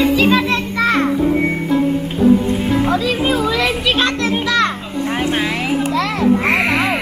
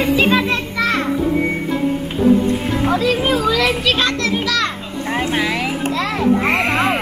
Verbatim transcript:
오렌지가 된다. 어린이 오렌지가 된다. 잘 말. 네, 말.